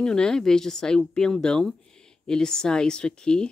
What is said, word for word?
né? Em vez de sair um pendão, ele sai isso aqui,